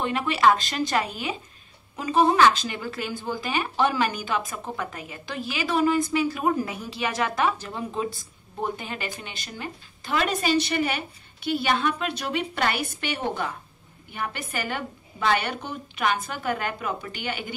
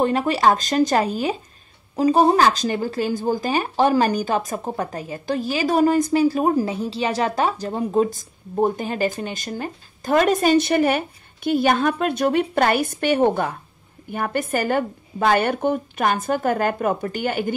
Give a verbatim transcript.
कोई ना कोई एक्शन चाहिए, उनको हम एक्शनेबल क्लेम्स बोलते हैं। और मनी तो आप सबको पता ही है, तो ये दोनों इसमें इंक्लूड नहीं किया जाता जब हम गुड्स बोलते हैं डेफिनेशन में। थर्ड एसेंशियल है कि यहाँ पर जो भी प्राइस पे होगा, यहाँ पे सेलर बायर को ट्रांसफर कर रहा है प्रॉपर्टी या एग्री